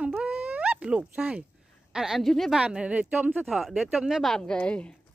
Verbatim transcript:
บ้าลูกใช่อันอันอยู่ในบ้านเนี่ยจมซะเถอะเดี๋ยวจมในบ้านไง